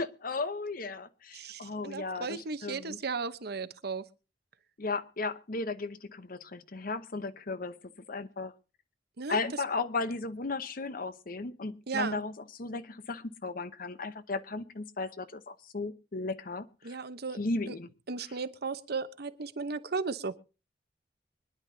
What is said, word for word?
Oh ja. Oh Und da ja, freue ich das mich jedes stimmt. Jahr aufs Neue drauf. Ja, ja, ne, da gebe ich dir komplett recht. Der Herbst und der Kürbis, das ist einfach Ne, das einfach auch, weil die so wunderschön aussehen und man Ja. daraus auch so leckere Sachen zaubern kann. Einfach der Pumpkin Spice Latte ist auch so lecker. Ja, und so Ich liebe im ihn. im Schnee brauchst du halt nicht mit 'ner Kürbissuppe.